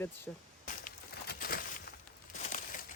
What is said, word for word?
Yatışa.